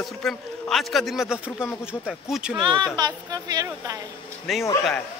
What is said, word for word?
दस रुपए में आज का दिन में दस रुपए में कुछ होता है? कुछ नहीं हाँ, होता है। बस का फेयर होता है? नहीं होता है।